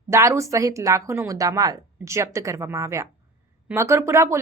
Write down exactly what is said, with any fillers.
દારૂ સહિત લાખોનો મુદ્દામાલ જપ્ત કરવામાં આવ્યા. મકરપુરા